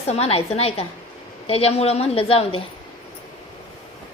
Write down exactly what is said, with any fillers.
असं म्हणायचं नाही का, त्याच्यामुळं म्हणलं जाऊ द्या.